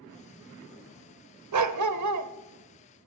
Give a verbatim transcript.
(no speech)